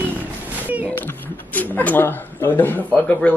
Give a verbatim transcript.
I don't want to fuck up her